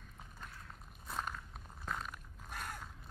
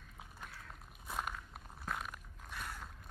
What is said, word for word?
(no speech)